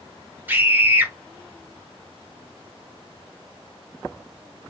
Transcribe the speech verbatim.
(no speech)